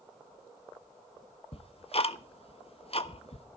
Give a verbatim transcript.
(no speech)